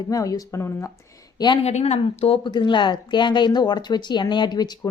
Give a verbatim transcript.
இதுக்குமே யூஸ் பண்ணுவோனுங்க. ஏன்னு கேட்டிங்கன்னா நம்ம தோப்புக்குதுங்களா, தேங்காய் இருந்தால் உடச்சி வச்சு எண்ணெயாட்டி வச்சு